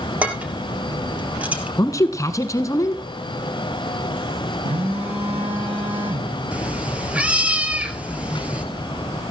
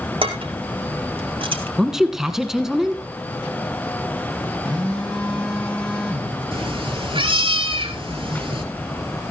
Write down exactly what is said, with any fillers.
Won't you catch it, gentlemen?